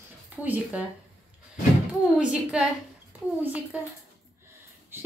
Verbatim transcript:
Пузика, пузика, пузика.